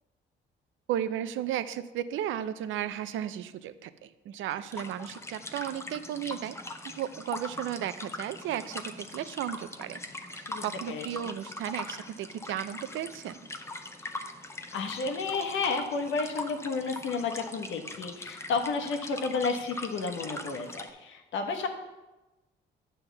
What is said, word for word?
পরিবারের সঙ্গে একসাথে দেখলে আলোচনা আর হাসাহাসির সুযোগ থাকে, যা আসলে মানসিক চাপটা অনেকটাই কমিয়ে দেয়। গ- গবেষণায় দেখা যায় যে একসাথে দেখলে সংযোগ বাড়ে। বুঝতে কখনো প্রিয় পেরেছি। অনুষ্ঠান একসাথে দেখে কি আনন্দ পেয়েছেন? আসলে হ্যাঁ, পরিবারের সঙ্গে পুরোনো সিনেমা যখন দেখি, তখন আসলে ছোটবেলার স্মৃতিগুলা মনে পড়ে যায়। তবে